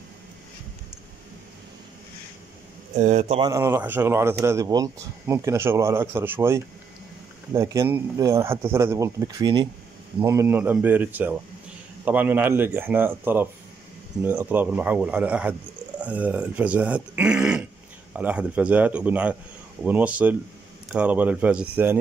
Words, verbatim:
آه طبعا انا راح اشغله على ثلاثة فولت، ممكن اشغله على اكثر شوي، لكن يعني حتى ثلاثة فولت بكفيني، المهم انه الامبير يتساوى. طبعا بنعلق احنا الطرف من اطراف المحول على احد آه الفازات على احد الفازات، وبنوصل كهرباء للفاز الثاني.